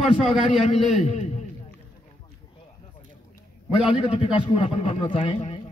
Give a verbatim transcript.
वर्ष अगाडि हामीले मैले अलिकति विकासको कुरा पनि गर्न चाहे।